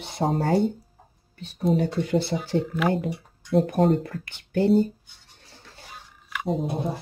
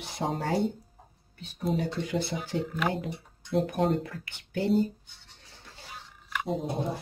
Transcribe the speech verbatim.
sans mailles, puisqu'on n'a que soixante-sept mailles, donc on prend le plus petit peigne. Alors on va